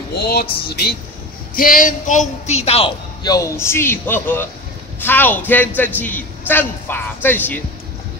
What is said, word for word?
我指明，天公地道有序和合，昊天正气，正法正行。